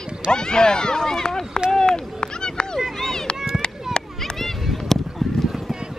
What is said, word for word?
Komm, Sven!